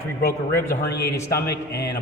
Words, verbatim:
three broken ribs, a herniated stomach, and a